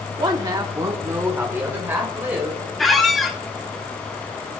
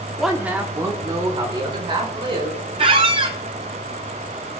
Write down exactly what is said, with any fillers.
One half won't know how the other half lived.